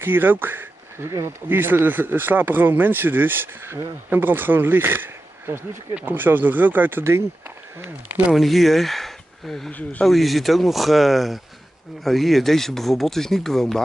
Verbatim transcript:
hier ook. Hier slapen gewoon mensen dus. Ja. En brandt gewoon licht. Dat is niet verkeerd. Er komt zelfs nog rook uit dat ding. Ja. Nou en hier. Ja, hier oh, hier zit ook nog. Uh, nou hier, deze bijvoorbeeld is niet bewoonbaar.